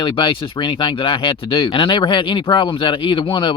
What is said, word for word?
daily basis for anything that I had to do. And I never had any problems out of either one of them.